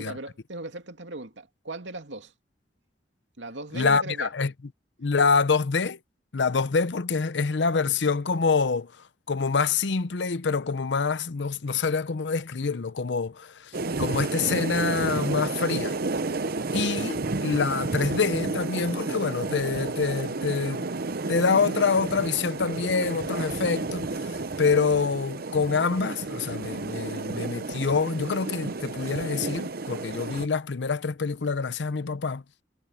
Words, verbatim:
Ya, pero tengo que hacerte esta pregunta. ¿Cuál de las dos? ¿La dos D o la La, tres mira, D? es- la dos D, la dos D porque es, es la versión como, como más simple, y pero como más, no, no sabría cómo describirlo, como, como esta escena más fría. Y la tres D también, porque bueno, te, te, te, te da otra, otra visión también, otros efectos, pero con ambas, o sea, me, me, me metió, yo creo que te pudiera decir, porque yo vi las primeras tres películas gracias a mi papá,